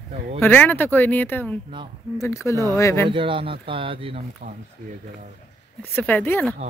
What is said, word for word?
रहना तो कोई नहीं है तो ना बिल्कुल होए वन जड़ा ना ताया जी ना मकान सी है जड़ा सफेदी है ना।